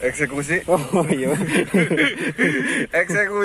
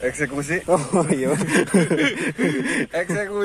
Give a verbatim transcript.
Eksekusi. Oh iya. Eksekusi.